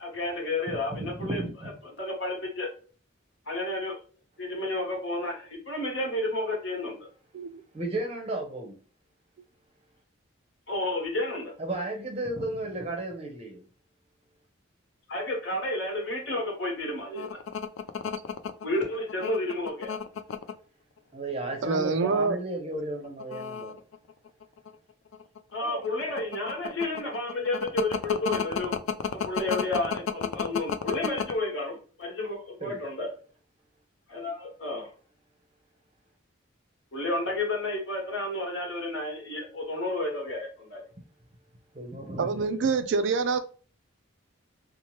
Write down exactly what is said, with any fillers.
ഒക്കെ ആയിട്ട് കയറിയതാ. പിന്നെ പുള്ളി ഇതൊക്കെ പഠിപ്പിച്ച് അങ്ങനെ ഒരു തിരുമനും ഒക്കെ പോകുന്ന ഇപ്പോഴും വിജയൻ തിരുമൊക്കെ ചെയ്യുന്നുണ്ട്. വിജയനുണ്ടോ? അപ്പൊ ഓ വിജയനുണ്ട്. അപ്പൊ അയക്ക് ഇതൊന്നും ഇല്ല, കടയൊന്നും ഇല്ലേ? അയക്ക് കടയില്ല, അയാൾ വീട്ടിലൊക്കെ പോയി തിരുമ, വീട്ടിൽ പോയി ചെന്ന് തിരുമൊക്കെ. ആ പുള്ളിയുടെ ജ്ഞാനശീലന്റെ ഫാമിലിയെ പറ്റി ഒരു പിടുത്തമില്ല. പുള്ളി എവിടെയാ പുള്ളി മരിച്ചു പോയി കാണും, മരിച്ചു പോയിട്ടുണ്ട്. പുള്ളി ഉണ്ടെങ്കിൽ തന്നെ ഇപ്പൊ എത്രയാന്ന് പറഞ്ഞാലും ഒരു തൊണ്ണൂറ് വയസ്സൊക്കെ ഉണ്ടായി. അപ്പൊ നിങ്ങക്ക് ചെറിയാന